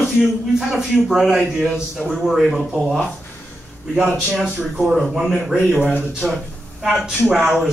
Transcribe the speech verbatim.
A few, we've had a few bright ideas that we were able to pull off. We got a chance to record a one-minute radio ad that took about two hours